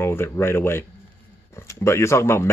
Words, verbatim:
with it right away. But you're talking about